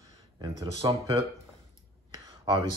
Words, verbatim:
into the sump pit. Obviously,